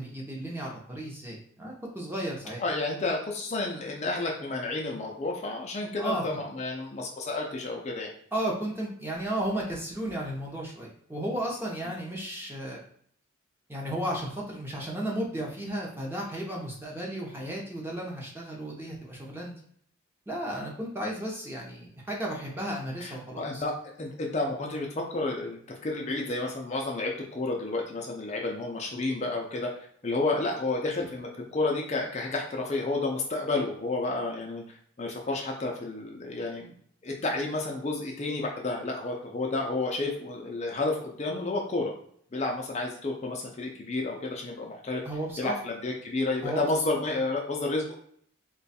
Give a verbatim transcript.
هي اللي على الفريزة، أنا كنت صغير آه، ساعتها. يعني أنت خصوصًا إن إن أهلك ممانعين الموضوع، فعشان كده أنت آه، ما يعني ما س ما سألتش أو كده يعني. آه كنت م يعني آه هُم كسلوني عن الموضوع شوية، وهو أصلًا يعني مش يعني هو عشان خاطر مش عشان أنا مُبدع فيها، فده هيبقى مستقبلي وحياتي وده اللي أنا هاشتغله ودي هتبقى شغلانتي، لأ أنا كنت عايز بس يعني حاجة باحبها أمارسها آه، أنت وخلاص. أنت أنت ما كنتش بتفكّر التفكير البعيد زي مثلًا معظم لعيبة الكورة دلوقتي مثلًا اللعيبة اللي هم مشهورين بقى وكده، اللي هو لأ، هو داخل في الم في الكورة دي ك كحاجة احترافية، هو ده مستقبله، هو بقى يعني ما بيفكّرش حتى في ال يعني التعليم مثلًا جزء تاني بعدها، لأ هو هو ده هو شايف و الهدف قدّامه اللي هو الكورة، بيلعب مثلًا عايز يدخل مثلًا فريق كبير أو كده عشان يبقى محترف، هو يلعب في بصراحة الأندية الكبيرة، يبقى هو ده بص مصدر م مصدر رزقه.